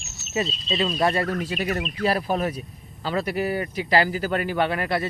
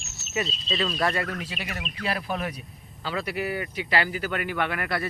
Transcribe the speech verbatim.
ঠিক আছে। এই দেখুন গাছ একদম নিচে থেকে দেখুন কী হারে ফল হয়েছে। আমরা থেকে ঠিক টাইম দিতে পারিনি বাগানের কাজে